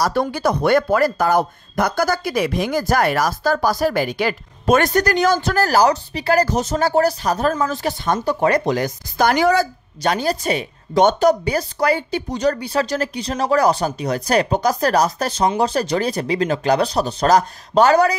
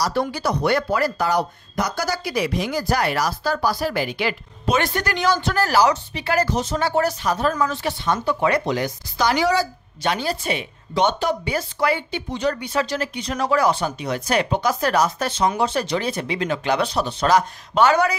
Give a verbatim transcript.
আতঙ্কিত হয়ে পড়েন তারাও। ধাক্কাধাক্কিতে ভেঙে যায় রাস্তার পাশের ব্যারিকেড। পরিস্থিতি নিয়ন্ত্রণে লাউড স্পিকারে ঘোষণা করে সাধারণ মানুষকে শান্ত করে পুলিশ। স্থানীয়রা জানিয়েছে, গত বেশ কয়েকটি পুজোর বিসর্জনে কৃষ্ণনগরে অশান্তি হয়েছে। প্রকাশ্যে রাস্তায় সংঘর্ষে জড়িয়েছে বিভিন্ন ক্লাবের সদস্যরা। বারবার